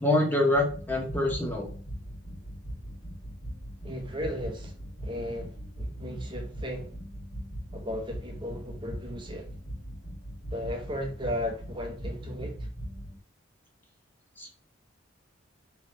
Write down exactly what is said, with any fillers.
more direct and personal. It really is, and it makes you think about the people who produce it, the effort that went into it.